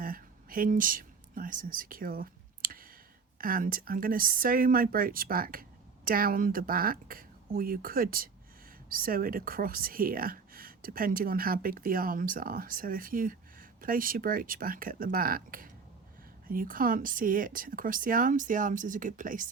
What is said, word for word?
uh, hinge, nice and secure. And I'm going to sew my brooch back down the back, or you could sew it across here depending on how big the arms are. So if you place your brooch back at the back and you can't see it across the arms, the arms is a good place